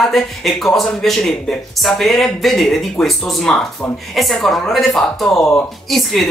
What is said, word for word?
e cosa vi piacerebbe sapere vedere di questo smartphone. E se ancora non l'avete fatto, iscrivetevi